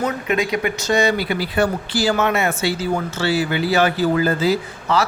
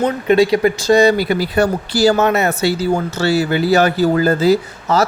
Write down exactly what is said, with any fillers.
முன் கிடைக்கப்பெற்ற மிக மிக முக்கியமான செய்தி ஒன்று வெளியாகி உள்ளது.